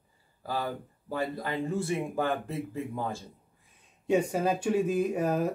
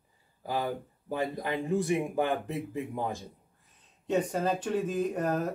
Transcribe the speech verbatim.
uh, by and losing by a big, big margin. Yes, and actually the uh,